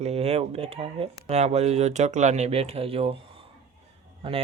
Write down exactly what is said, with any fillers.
હે બેઠા છે. આ બાજુ જો ચકલા ને બેઠા જો. અને